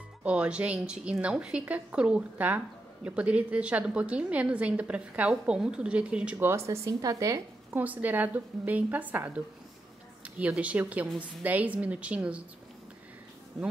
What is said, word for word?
Ó, gente, e não fica cru, tá? Eu poderia ter deixado um pouquinho menos ainda pra ficar ao ponto, do jeito que a gente gosta, assim tá até considerado bem passado. E eu deixei o quê? Uns dez minutinhos...